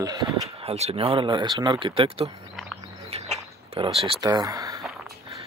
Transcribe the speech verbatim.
al señor, es un arquitecto, pero sí está